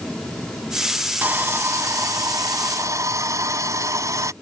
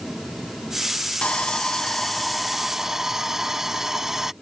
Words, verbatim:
(no speech)